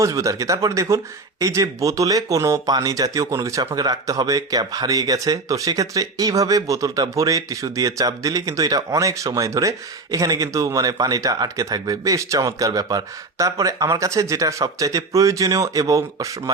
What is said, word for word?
মজবুত আর কি। তারপরে দেখুন এই যে বোতলে কোনো পানি জাতীয় কোনো কিছু আপনাকে রাখতে হবে, ক্যাপ হারিয়ে গেছে, তো সেক্ষেত্রে এইভাবে বোতলটা ভরে টিস্যু দিয়ে চাপ দিলে কিন্তু এটা অনেক সময় ধরে এখানে কিন্তু মানে পানিটা আটকে থাকবে। বেশ চমৎকার ব্যাপার। তারপরে আমার কাছে যেটা সবচাইতে প্রয়োজনীয় এবং